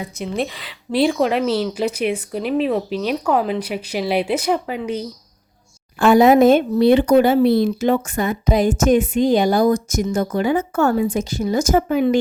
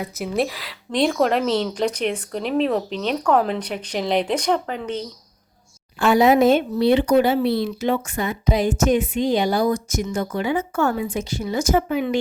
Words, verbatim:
నచ్చింది. మీరు కూడా మీ ఇంట్లో చేసుకుని మీ ఒపీనియన్ కామెంట్ సెక్షన్లో అయితే చెప్పండి. అలానే మీరు కూడా మీ ఇంట్లో ఒకసారి ట్రై చేసి ఎలా వచ్చిందో కూడా నాకు కామెంట్ సెక్షన్లో చెప్పండి.